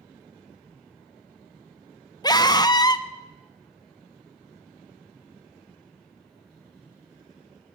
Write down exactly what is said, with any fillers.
(no speech)